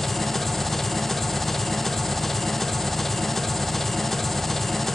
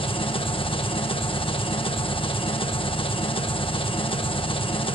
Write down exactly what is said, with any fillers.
(no speech)